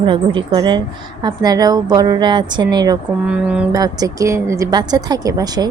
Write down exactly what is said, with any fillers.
ঘোরাঘুরি করার। আপনারাও বড়রা আছেন এরকম বাচ্চাকে, যদি বাচ্চা থাকে বাসায়